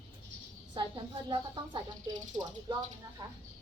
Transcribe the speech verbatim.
ใส่แพมเพิร์สแล้วก็ต้องใส่กางเกงสวมอีกรอบนึงนะคะ